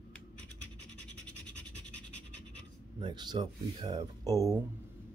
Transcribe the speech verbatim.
Next up we have O.